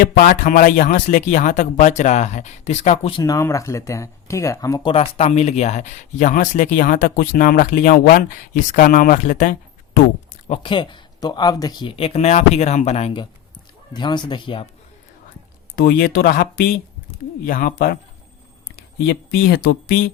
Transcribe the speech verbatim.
ये पार्ट हमारा यहाँ से लेके यहाँ तक बच रहा है तो इसका कुछ नाम रख लेते हैं। ठीक है, हमको रास्ता मिल गया है, यहाँ से लेके यहाँ तक कुछ नाम रख लिया वन, इसका नाम रख लेते हैं टू। ओके, तो अब देखिए एक नया फिगर हम बनाएंगे, ध्यान से देखिए आप। तो ये तो रहा P, यहाँ पर ये P है तो P